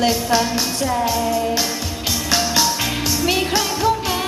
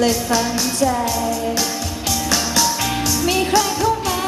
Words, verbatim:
เลยฝันใจมีใครเข้ามา